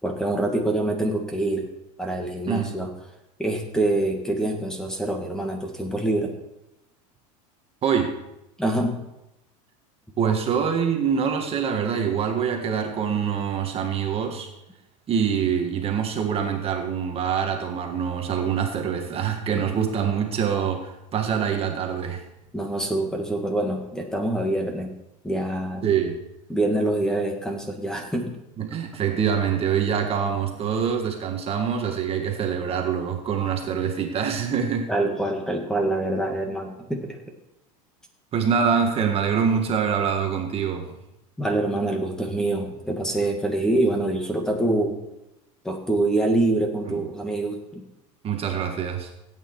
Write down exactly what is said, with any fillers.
porque en un ratico ya me tengo que ir para el Mm. gimnasio. Este, ¿qué tienes pensado hacer hoy, hermana, en tus tiempos libres? Hoy, Ajá. pues hoy no lo sé, la verdad. Igual voy a quedar con unos amigos y iremos seguramente a algún bar a tomarnos alguna cerveza, que nos gusta mucho pasar ahí la tarde. No, súper, súper. Bueno, ya estamos a viernes. Ya Sí, vienen los días de descansos ya. efectivamente, hoy ya acabamos todos, descansamos, así que hay que celebrarlo con unas cervecitas. Tal cual, tal cual, la verdad, hermano. Pues nada, Ángel, me alegro mucho de haber hablado contigo. Vale, hermano, el gusto es mío. Que pase feliz día y bueno, disfruta tu, tu, tu día libre con tus amigos. Muchas gracias.